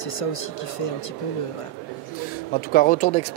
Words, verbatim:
C'est ça aussi qui fait un petit peu le... Voilà. En tout cas, retour d'expérience.